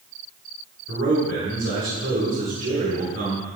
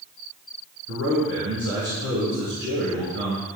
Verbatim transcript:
The road bends, I suppose, as Jerry will come.